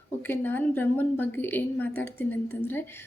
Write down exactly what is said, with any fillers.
Okay. ನಾನು ಬ್ರಹ್ಮನ ಬಗ್ಗೆ ಏನು ಮಾತಾಡ್ತೀನಿ ಅಂತಂದರೆ,